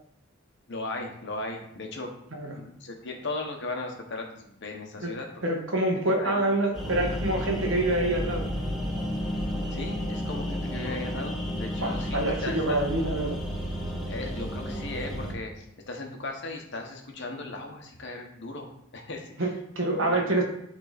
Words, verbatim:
Lo hay, lo hay. De hecho, Claro. se tie- todos los que van a las cataratas ven esa Pero, ciudad porque pero como un pueblo, ah, hay, no, pero hay como gente que vive ahí al lado. sí, es como gente que vive ahí al lado. De hecho, Ah, sí, hay está, sitio para está, vivir, la verdad. eh, yo creo que sí, ¿eh? Porque estás en tu casa y estás escuchando el agua así caer duro. Es Quiero, a ver, una, ¿quieres?